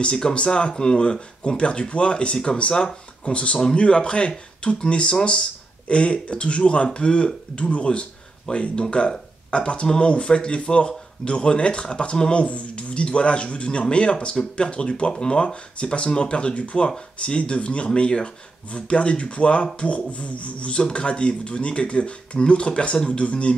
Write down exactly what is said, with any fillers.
Et c'est comme ça qu'on euh, qu'on perd du poids et c'est comme ça qu'on se sent mieux après. Toute naissance est toujours un peu douloureuse. Vous voyez, donc à, à partir du moment où vous faites l'effort de renaître, à partir du moment où vous vous dites voilà, je veux devenir meilleur, parce que perdre du poids pour moi, c'est pas seulement perdre du poids, c'est devenir meilleur. Vous perdez du poids pour vous vous, vous upgrader, vous devenez quelque, une autre personne, vous devenez